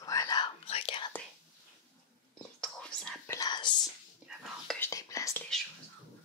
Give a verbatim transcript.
Voilà, regardez. Il trouve sa place. Il va falloir que je déplace les choses.